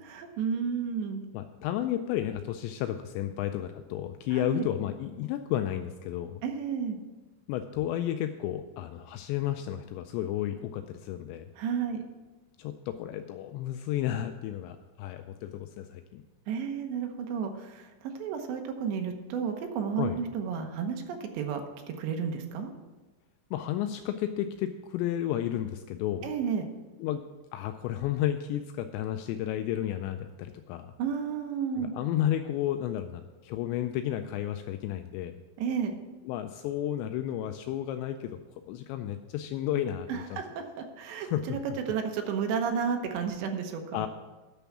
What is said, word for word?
うーん。まあ、たまにやっぱりなんか年下とか先輩とかだと気合う人は、はい。まあ、いいなくはないんですけど、ええ。まあ、とはいえ結構、あの、初めましての人がすごい多い多かったりするんで、はい。ちょっとこれどうむずいなっていうのが、はい、思ってるとこですね、最近。ええ、なるほど。例えばそういうとこにいると、結構周りのはい。人は話しかけてはきてくれるんですか？まあ、話しかけてきてくれはいるんですけえど、えええ。まあ、あーこれほんまに気使って話していただいてるんやなだったりとか、あなんかああ、んまりこう、なんだろうな、表面的な会話しかできないんで、ええ。まあ、そうなるのはしょうがないけど、この時間めっちゃしんどいなって思っちゃうんですよ。どちらかというとなんかちょっと無駄だなって感じちゃうんでしょうか？あ、